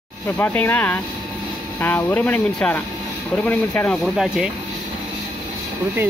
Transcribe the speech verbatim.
இப்போ பார்த்தீங்கன்னா ஒரு மணி மின்சாரம் ஒரு மணி மின்சாரம் கொடுத்தாச்சு கொடுத்து